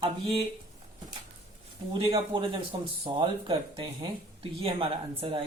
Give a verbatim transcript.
अब ये पूरे का पूरा जब इसको हम सॉल्व करते हैं तो ये हमारा आंसर आएगा